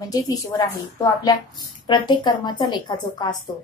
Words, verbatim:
म्हणजेच ईश्वर आहे, तो आपल्या प्रत्येक कर्माचा लेखाजोखा असतो.